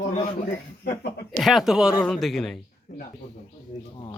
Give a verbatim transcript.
এত বড় রসুন দেখি নাই।